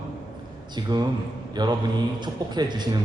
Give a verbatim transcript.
지금 여러분이 축복해 주시는